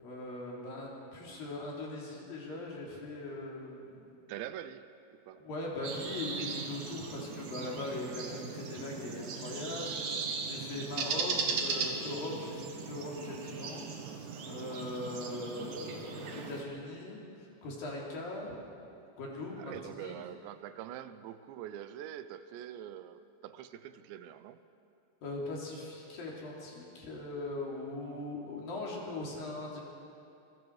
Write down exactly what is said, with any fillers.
Euh, bah, plus euh, Indonésie déjà, j'ai fait. Euh... T'es allé à Bali ou pas? Ouais, Bali et puis tout autour parce que bah, là-bas, la qualité des lacs est incroyable. J'ai fait Maroc, euh, Europe, Europe quasiment, euh, États-Unis, Costa Rica, Guadeloupe. Ah oui, donc euh, t'as quand même beaucoup voyagé et t'as fait. Euh, t'as presque fait toutes les mers, non? Euh, Pacifique, Atlantique, euh, ou... non, j'ai pas Océan Indien.